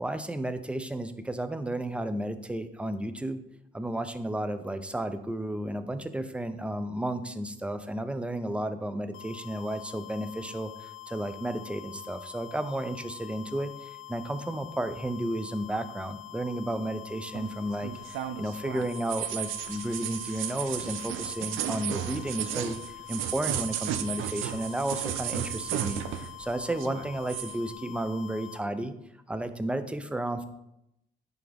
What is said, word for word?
Why I say meditation is because I've been learning how to meditate on YouTube. I've been watching a lot of like Sadhguru and a bunch of different um, monks and stuff, and I've been learning a lot about meditation and why it's so beneficial to like meditate and stuff. So I got more interested into it, and I come from a part Hinduism background, learning about meditation from like you know figuring out like breathing through your nose and focusing on your breathing is very important when it comes to meditation, and that also kind of interested me. So I'd say one thing I like to do is keep my room very tidy. I like to meditate for around